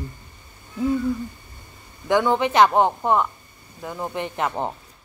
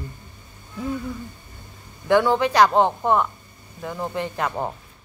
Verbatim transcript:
เดี๋ยวหนูไปจับออกพ่อเดี๋ยวหนูไปจับออก